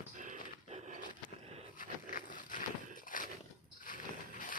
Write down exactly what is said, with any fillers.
(no speech)